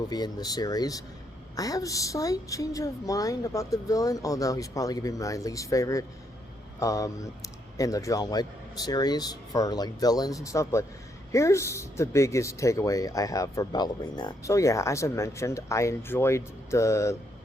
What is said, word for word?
movie in the series. I have a slight change of mind about the villain, although he's probably gonna be my least favorite um, in the John Wick series for like villains and stuff. But here's the biggest takeaway I have for Ballerina. So yeah, as I mentioned, I enjoyed the